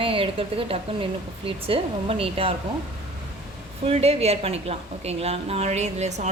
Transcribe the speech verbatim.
எடுக்கிறதுக்கு டக்குன்னு நின்று ஃப்ளீட்ஸு ரொம்ப நீட்டாக இருக்கும். ஃபுல் டே வியர் பண்ணிக்கலாம். ஓகேங்களா? நான் ஆல்ரெடி இதில்